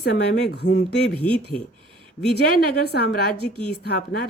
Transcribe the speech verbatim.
समय में घूमते भी थे। विजयनगर साम्राज्य की स्थापना